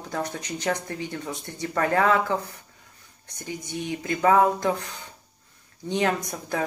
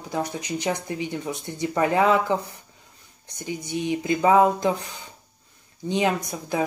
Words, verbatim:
потому что очень часто видим, что среди поляков, среди прибалтов, немцев даже,